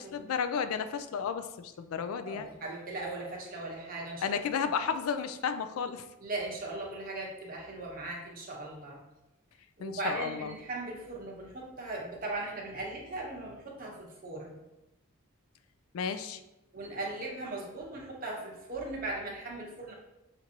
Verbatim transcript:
مش للدرجة دي، أنا فاشلة اه بس مش للدرجة دي اه يعني. يا حبيبتي، لا ولا فاشله ولا حاجه ان أنا شاء كده الله. هبقى حافظة مش فاهمة خالص. لا ان شاء الله كل حاجه بتبقى حلوه معاك ان شاء الله. إن شاء وبعدين الله. بنتحمل الفرن وبنحطها، طبعا احنا بنقلبها قبل ما بنحطها في الفرن. ماشي. ونقلبها مظبوط ونحطها في الفرن بعد ما نحمل الفرن